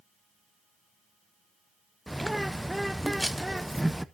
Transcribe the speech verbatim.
(no speech)